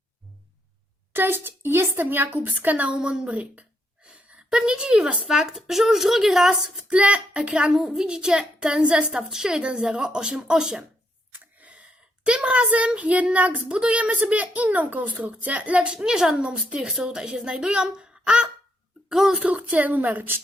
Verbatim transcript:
Cześć, jestem Jakub z kanału Monbrick. Pewnie dziwi Was fakt, że już drugi raz w tle ekranu widzicie ten zestaw trzy jeden zero osiem osiem. Tym razem jednak zbudujemy sobie inną konstrukcję, lecz nie żadną z tych, co tutaj się znajdują, a konstrukcję numer cztery.